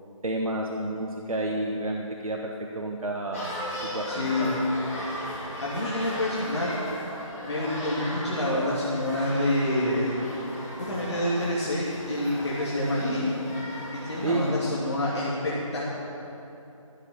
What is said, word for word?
temas o música y realmente queda perfecto con cada situación. Sí, a mí en lo personal me gustó mucho la banda sonora de justamente de D L C, el que se llama Lee, y tiene una banda sonora espectacular.